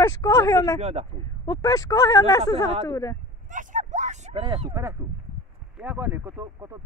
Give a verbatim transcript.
peixe correu, né? O peixe correu nessas alturas. Espera aí, Arthur, espera aí, Arthur. E agora, Nico, que eu tô...